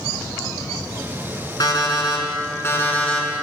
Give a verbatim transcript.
(no speech)